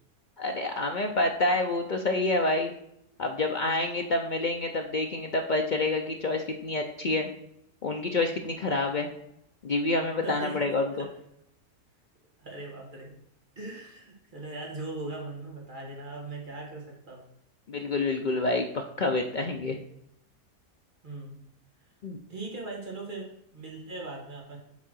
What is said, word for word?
अरे हमें पता है, वो तो सही है भाई। अब जब आएंगे तब मिलेंगे तब देखेंगे तब पता चलेगा कि चॉइस कितनी अच्छी है, उनकी चॉइस कितनी खराब है। ये भी हमें बताना पड़ेगा अब तो। अरे बाप रे। चलो यार, जो होगा मन में बता देना, अब मैं क्या कर सकता हूँ। बिल्कुल बिल्कुल भाई, पक्का बताएंगे। हम्म। ठीक है भाई, चलो फिर मिलते हैं बाद में अपन।